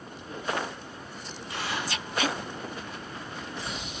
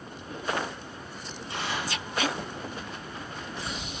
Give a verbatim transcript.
(no speech)